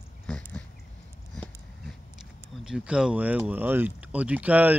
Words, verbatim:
En tout cas, ouais, ouais. En tout cas,